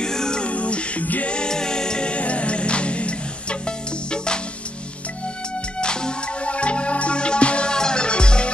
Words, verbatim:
you again.